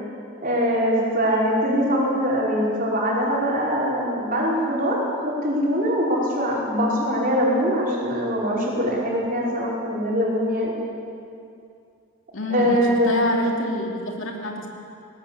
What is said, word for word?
آآ فنبتدي نحمّرها أوي، فبعدها بقى بعد الخضار نحط التونة وباعصر ع باعصر عليها ليمون عشان أنا ما باعرفش آكل أي حاجة فيها سمك من غير ليمون يعني. إمم، آآ عشان تضيّع ريحة الزفارة بتاعة السمك.